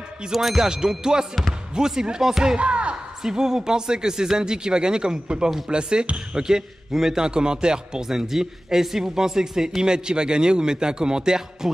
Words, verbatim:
Ils ont un gage. Donc toi, si, vous, si vous pensez, si vous, vous pensez que c'est Zandy qui va gagner, comme vous ne pouvez pas vous placer, ok, vous mettez un commentaire pour Zandy. Et si vous pensez que c'est Imed qui va gagner, vous mettez un commentaire pour